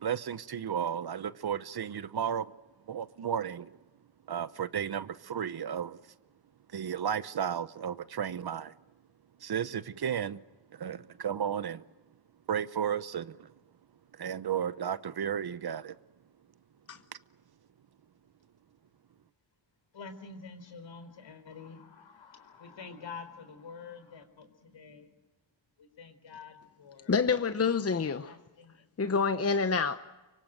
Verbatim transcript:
Blessings to you all. I look forward to seeing you tomorrow morning uh, for day number three of the lifestyles of a trained mind. Sis, if you can, uh, come on and pray for us, and and or Doctor Vera, you got it. Blessings and shalom to everybody. We thank God for the word that went today. We thank God for... Linda, we're losing you. You're going in and out.